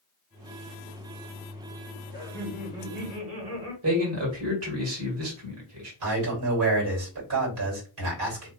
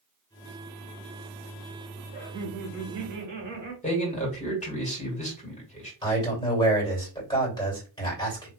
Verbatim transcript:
Fagin appeared to receive this communication. I don't know where it is, but God does, and I ask him